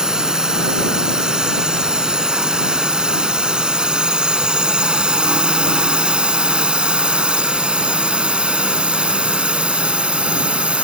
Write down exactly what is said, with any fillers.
(no speech)